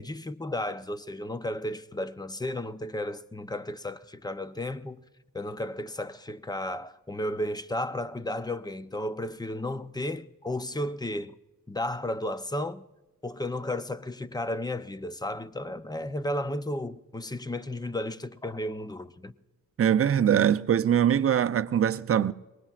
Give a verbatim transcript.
dificuldades, ou seja, eu não quero ter dificuldade financeira, eu não, ter, quero, não quero ter que sacrificar meu tempo, eu não quero ter que sacrificar o meu bem-estar para cuidar de alguém. Então, eu prefiro não ter, ou se eu ter, dar para doação, porque eu não quero sacrificar a minha vida, sabe? Então, é, é- revela muito o sentimento individualista que permeia o mundo hoje, né? É verdade. Pois, meu amigo, a, a conversa está